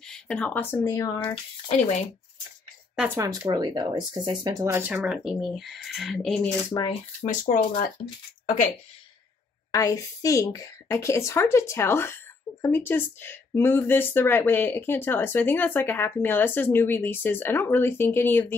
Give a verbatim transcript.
and how awesome they are. Anyway, that's why I'm squirrely though, is because I spent a lot of time around Amy, and Amy is my, my squirrel nut. Okay, I think, I can't, it's hard to tell. Let me just move this the right way. I can't tell. So I think that's like a Happy Mail. That says new releases. I don't really think any of these